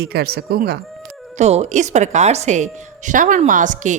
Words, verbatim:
कर सकूँगा। तो इस प्रकार से श्रावण मास के